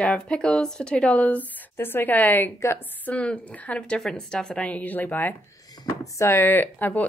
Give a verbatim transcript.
jar of pickles for two dollars. This week I got some kind of different stuff that I usually buy. So I bought